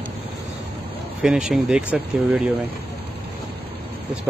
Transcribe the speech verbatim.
Finishing देख सकते हो वीडियो में। इस पर